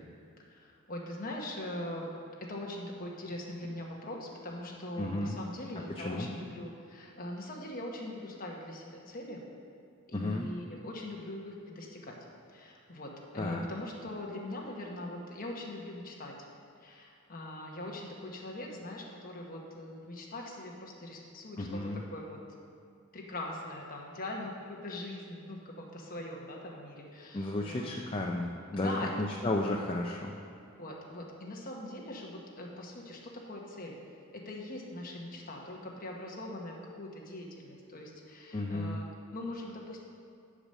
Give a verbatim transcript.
Ой, ты знаешь, э, вот это очень такой интересный для меня вопрос, потому что на Мгм. самом деле А я почему? очень люблю, э, на самом деле я очень люблю ставить для себя цели Мгм. и очень люблю их достигать. Вот, э, Так. потому что для меня, наверное, вот я очень люблю мечтать. А, Я очень такой человек, знаешь, который вот э, в мечтах себе просто рисует что-то Мгм. такое вот прекрасное, там, идеальную какую-то жизнь, ну, в каком-то своем, да, там мире. Звучит Вот. шикарно. Даже Да, как мечта уже хорошо. Вот, вот. И на самом деле же, вот э, по сути, что такое цель? Это и есть наша мечта, только преобразованная в какую-то деятельность. То есть Мгм. э, мы можем, допустим,